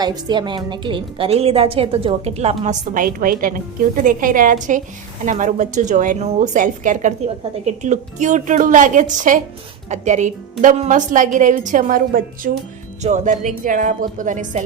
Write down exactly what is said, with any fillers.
વાઇપ્સથી અમે એમને ક્લીન કરી લીધા છે. તો જો કેટલા મસ્ત વ્હાઈટ વ્હાઈટ અને ક્યુટ દેખાઈ રહ્યા છે. અને અમારું બચ્ચું જો એનું સેલ્ફ કેર કરતી વખતે કેટલું ક્યુટડું લાગે છે. અત્યારે એકદમ મસ્ત લાગી રહ્યું છે અમારું બચ્ચું. જો દરેક જણા પોતપોતાની સેલ્ફ